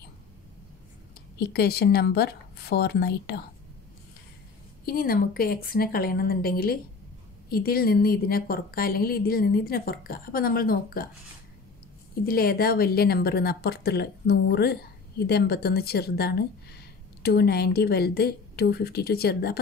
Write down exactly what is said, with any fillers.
Equation number four എന്നായിട്ടോ. ഇനി നമുക്ക് എക്സിനെ കളയണമെന്നുണ്ടെങ്കിൽ ഇതിൽ നിന്ന് ഇതിനെ കുറക്കുക, അല്ലെങ്കിൽ ഇതിൽ നിന്ന് ഇതിനെ കുറക്കുക. അപ്പോൾ നമ്മൾ നോക്കുക ഇതിലേതാ വലിയ നമ്പർ എന്ന്. അപ്പുറത്തുള്ള നൂറ്, ഇത് എൺപത്തൊന്ന് ചെറുതാണ്, ടു നയൻറ്റി വലുത്, ടു ഫിഫ്റ്റി ടു ചെറുത്.